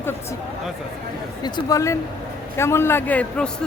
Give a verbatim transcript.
করছি কিছু বলেন, কেমন লাগে প্রস্তুতি?